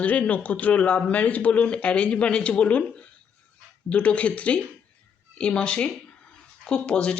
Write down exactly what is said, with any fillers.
চন্দ্রের নক্ষত্র love marriage বলুন, অ্যারেঞ্জ ম্যারেজ বলুন, দুটো ক্ষেত্রেই এই মাসে খুব পজিটিভ